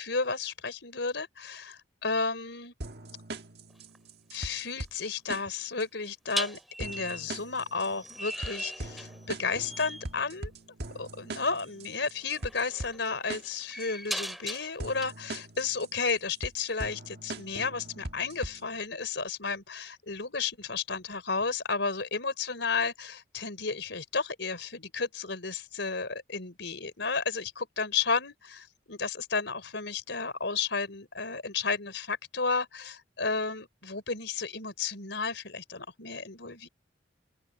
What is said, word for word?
für was sprechen würde, ähm, fühlt sich das wirklich dann in der Summe auch wirklich begeisternd an? Ne, mehr, viel begeisternder als für Lösung B, oder ist es okay, da steht es vielleicht jetzt mehr, was mir eingefallen ist aus meinem logischen Verstand heraus, aber so emotional tendiere ich vielleicht doch eher für die kürzere Liste in B, ne? Also, ich gucke dann schon, und das ist dann auch für mich der ausscheiden äh, entscheidende Faktor, ähm, wo bin ich so emotional vielleicht dann auch mehr involviert.